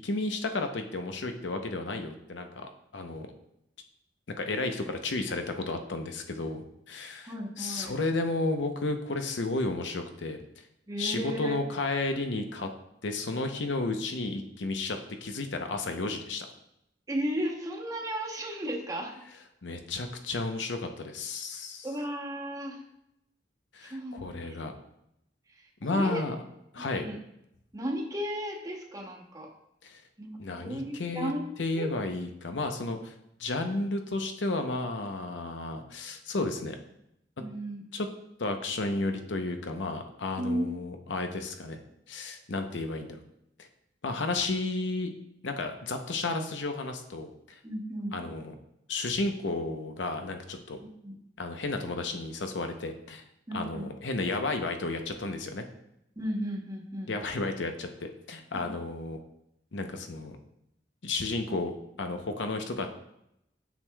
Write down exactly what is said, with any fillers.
君したからといって面白いってわけではないよってなんか、あの、なんか偉い人から注意されたことあったんですけど、はいはそれでも僕これすごい面白くて、い。仕事のえ帰りに買ってその日のうちに一気見しちゃって気づいたら朝よじでした。ー、えー、そんなに面白いんですか？めちゃくちゃ面白かったでうす。わー、そうこなんですね。れが。まえ、あ、はい。うん。何系ですかなんか。な、どう何いうジャ系って言えンル？ばいいか。まあ、その、ジャンルとしてはまあ、そうですね。あうん。ちょっとアクション寄りというか、まあ、あうん。の、あれですかね。なんて言えばいいんだろう。まあ、話、なんか、ざっとしたあらすじを話すと、うんあの、主人公が、なんかちょっと、うんあの、変な友達に誘われて、うんうあの、ん変なやばいバイトをやっちゃったんですよね。うんうんうんやばいバイトやっちゃって、あの、なんかその、主人公、あの、他の人た